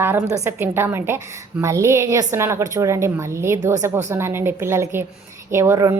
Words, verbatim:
కారం దోశ తింటామంటే మళ్ళీ ఏం చేస్తున్నాను అక్కడ చూడండి, మళ్ళీ దోశ పోస్తున్నానండి పిల్లలకి. ఏవో రెండు